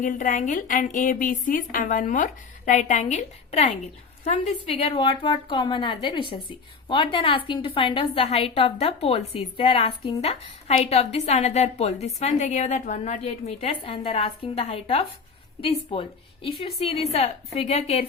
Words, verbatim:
triangle and A B C's and one more right angle triangle. From this figure, what what common are there? We shall see. What they are asking to find out the height of the poles is. They are asking the height of this another pole. This one they gave that one hundred eight meters and they are asking the height of this pole. If you see this uh, figure carefully,